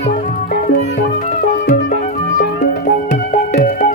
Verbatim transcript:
(no speech)